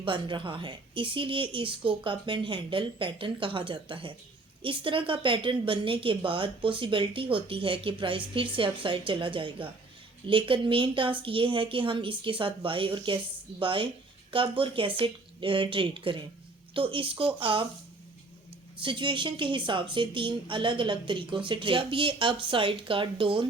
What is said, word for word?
बन रहा है, इसीलिए इसको कप एंड हैंडल पैटर्न कहा जाता है। इस तरह का पैटर्न बनने के बाद पॉसिबिलिटी होती है कि प्राइस फिर से अपसाइड चला जाएगा, लेकिन मेन टास्क ये है कि हम इसके साथ बाय और कैस बाय कब और कैसे ट्रेड करें। तो इसको आप सिचुएशन के हिसाब से तीन अलग अलग तरीक़ों से ट्रेड। जब ये अप साइड का डाउन